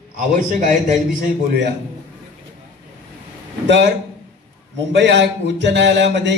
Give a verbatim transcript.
आवश्यक आहे त्याविषयी बोलूया। तर मुंबई उच्च न्यायालयामध्ये